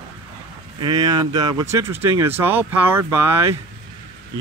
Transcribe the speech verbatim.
And uh, what's interesting is it's all powered by